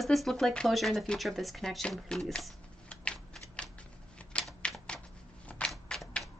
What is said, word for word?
Does this look like closure in the future of this connection, please?